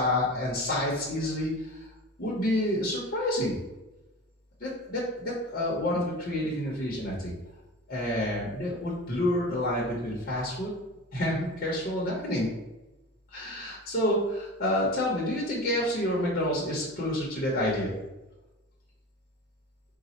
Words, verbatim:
uh, and sights easily would be surprising. That that that uh, one of the creative innovation, I think, and that would blur the line between fast food and casual dining. So uh, tell me, do you think K F C or McDonald's is closer to that idea?